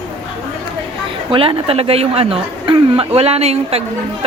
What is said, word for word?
Wala na talaga yung ano, wala na yung tag